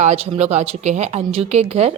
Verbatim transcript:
आज हम लोग आ चुके हैं अंजू के घर